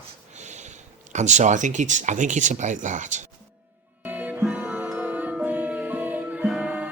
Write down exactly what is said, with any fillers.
And so I think it's I think it's about that.